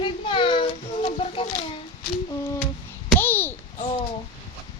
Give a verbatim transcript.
Subscribe na. Number ka na. Mm. Eight. Oh.